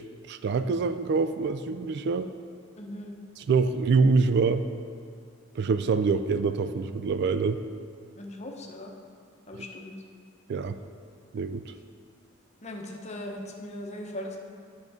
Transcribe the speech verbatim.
starke Sachen kaufen als Jugendlicher, Mhm. als ich noch jugendlich war. Ich glaube, das haben die auch geändert, hoffentlich mittlerweile. Ich hoffe es, ja. Aber bestimmt. Ja, ne, gut. Na gut, hat, äh, hat's mir sehr gefallen, das